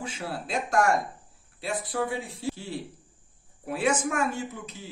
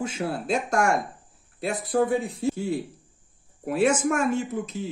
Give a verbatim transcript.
puxando. Detalhe, peço que o senhor verifique que com esse manípulo aqui,